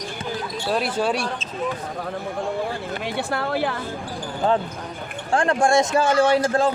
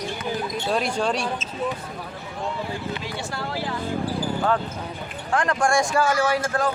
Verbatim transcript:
Sorry, sorry. Medyas na ako yan. Pag. Ah, napares ka, kaliwain na dalawa.